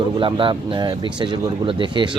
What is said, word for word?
গরুগুলো আমরা বিগ সাইজের গরুগুলো দেখে এসে